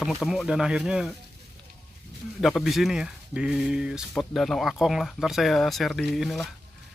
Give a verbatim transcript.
temu-temu dan akhirnya dapat di sini ya, di spot Danau Akong lah. Ntar saya share di inilah